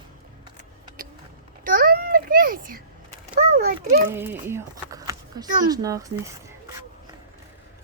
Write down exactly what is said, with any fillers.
Там грязь. Повотря. Yok. Kaç taşın ağzını iste.